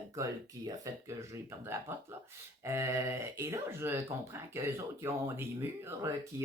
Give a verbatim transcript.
l'alcool qui a fait que j'ai perdu la porte, là. Euh, et là, je comprends qu'eux autres, ils ont des murs qui